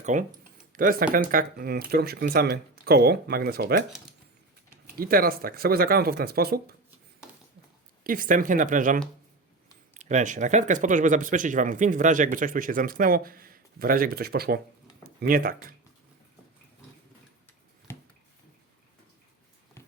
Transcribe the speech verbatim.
To jest nakrętka, w którą przykręcamy koło magnesowe. I teraz tak, sobie zakładam to w ten sposób i wstępnie naprężam ręcznie. Nakrętka jest po to, żeby zabezpieczyć Wam gwint w razie jakby coś tu się zamknęło, w razie jakby coś poszło nie tak.